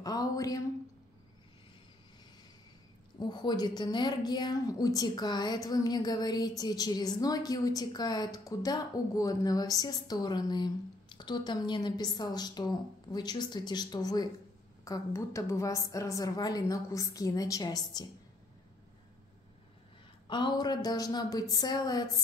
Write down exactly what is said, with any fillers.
ауре. Уходит энергия, утекает, вы мне говорите, через ноги утекает, куда угодно, во все стороны. Кто-то мне написал, что вы чувствуете, что вы как будто бы вас разорвали на куски, на части. Аура должна быть целая,